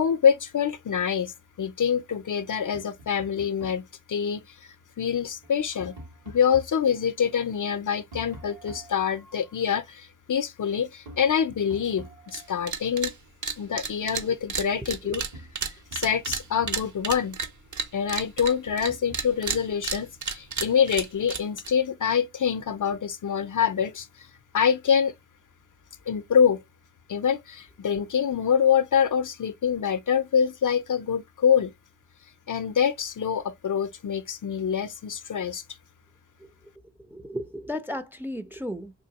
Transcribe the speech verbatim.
which felt nice. Eating together as a family made the day feel special. We also visited a nearby temple to start the year peacefully, and I believe starting the year with gratitude sets a good one. And I don't rush into resolutions immediately. Instead, I think about small habits I can improve. Even drinking more water or sleeping better feels like a good goal, and that slow approach makes me less stressed. That's actually true.